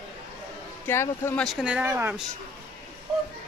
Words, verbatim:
Gel bakalım başka neler varmış.